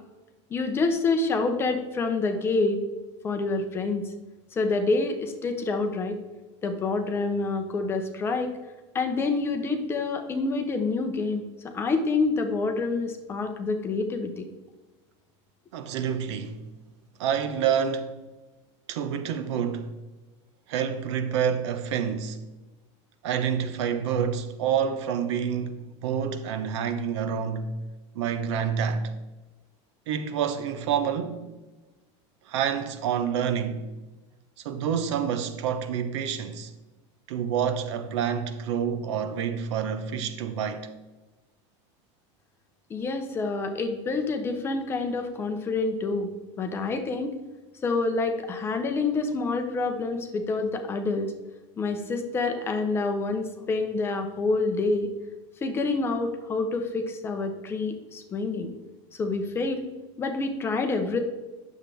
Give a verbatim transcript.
You just uh, shouted from the gate for your friends. So the day stitched out, right? The boredom uh, could uh, strike, and then you did uh, invite a new game. So I think the boredom sparked the creativity. Absolutely. I learned to whittle wood, help repair a fence, identify birds, all from being bored and hanging around my granddad. It was informal, hands on learning. So, those summers taught me patience to watch a plant grow or wait for a fish to bite. Yes, uh, it built a different kind of confidence too. But I think so, like handling the small problems without the adults. My sister and uh, once spent the whole day figuring out how to fix our tree swinging. So we failed, but we tried everything.